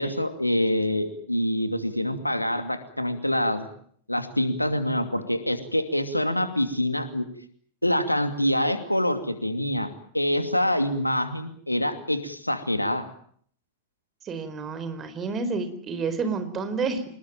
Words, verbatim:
eso eh, y los hicieron pagar prácticamente las, las tintas de nuevo, porque es que eso era una piscina, la cantidad de color que tenía esa imagen era exagerada. Sí, no, imagínese, y y ese montón de